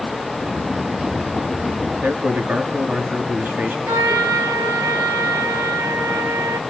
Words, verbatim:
Therefore, the Garfield license registration